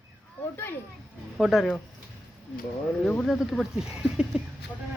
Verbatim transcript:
Auto അറിയോ എവിടുന്നാ അതൊക്കെ പഠിച്ചു?